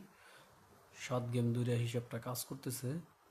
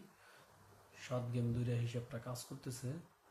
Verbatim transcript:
সাত গেম দুইটা হিসাবটা কাজ করতেছে।